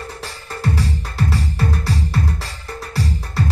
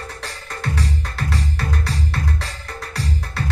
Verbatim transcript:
(no speech)